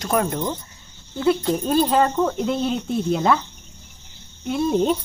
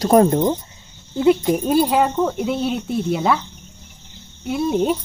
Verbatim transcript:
ತಗೊಂಡು ಇದಕ್ಕೆ ಇಲ್ಲಿ ಹೇಗೂ ಇದೆ ಈ ರೀತಿ ಇದೆಯಲ್ಲ, ಇಲ್ಲಿ